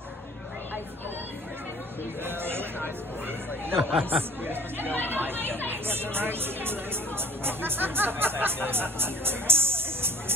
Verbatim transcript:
Ice cold. Yeah, it wasn't ice cold. It was like, no, ice. We were supposed to go and buy them.